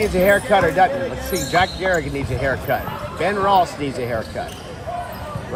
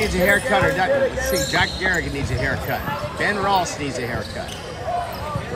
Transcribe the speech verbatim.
Needs a haircut or doesn't? Let's see. Jack Garrigan needs a haircut. Ben Ross needs a haircut.